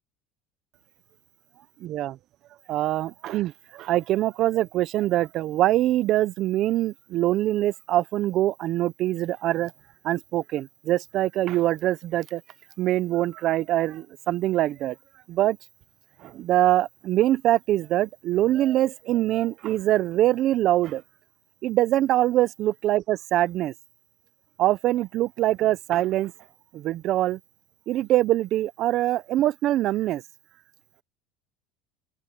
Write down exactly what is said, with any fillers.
Yeah. Uh, I came across a question that uh, why does mean loneliness often go unnoticed or unspoken? Just like uh, you addressed that uh, men won't cry or something like that. But the main fact is that loneliness in men is uh, rarely loud. It doesn't always look like a sadness. Often it looks like a silence, withdrawal, irritability, or a emotional numbness.